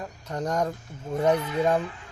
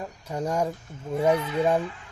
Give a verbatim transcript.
থানার ভুরাইশ গ্রাম